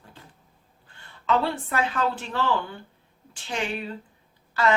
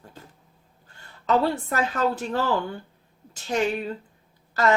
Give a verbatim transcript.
I wouldn't say holding on to